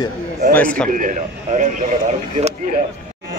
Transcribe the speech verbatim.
الله يسخر.